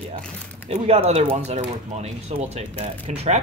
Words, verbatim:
Yeah. And we got other ones that are worth money, so we'll take that. Contract